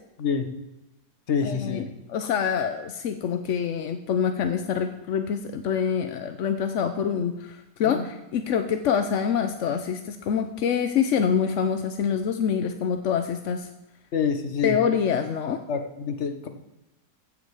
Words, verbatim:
Sí, sí, sí, Eh, sí. o sea, sí, como que Paul McCartney está re- repres- re- reemplazado por un clon y creo que todas, además, todas estas como que se hicieron muy famosas en los dos mil, es como todas estas Sí, sí, sí. teorías, ¿no? Exactamente.